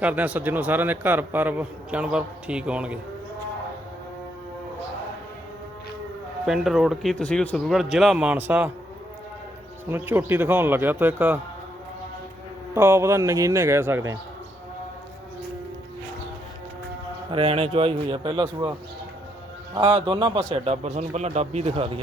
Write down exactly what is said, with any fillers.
ਕਰਦੇ ਹਾਂ ਸੱਜਣੋ ਸਾਰਿਆਂ ਦੇ ਘਰ ਪਰ ਜਾਨਵਰ ਠੀਕ ਹੋਣਗੇ। ਪਿੰਡ ਰੋੜਕੀ, ਤਹਿਸੀਲ ਸਰਦੂਲਗੜ੍ਹ, ਜ਼ਿਲ੍ਹਾ ਮਾਨਸਾ। ਤੁਹਾਨੂੰ ਝੋਟੀ ਦਿਖਾਉਣ ਲੱਗਿਆ ਤਾਂ ਇੱਕ ਟੌਪ ਦਾ ਨਗੀਨੇ ਕਹਿ ਸਕਦੇ ਹਾਂ। ਹਰਿਆਣੇ 'ਚੋਂ ਆਈ ਹੋਈ ਆ, ਪਹਿਲਾ ਸੂਆ। ਆਹ ਦੋਨਾਂ ਪਾਸੇ ਡੱਬ, ਤੁਹਾਨੂੰ ਪਹਿਲਾਂ ਡੱਬ ਹੀ ਦਿਖਾ ਦਈਏ।